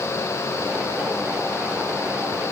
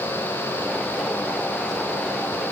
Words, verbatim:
(no speech)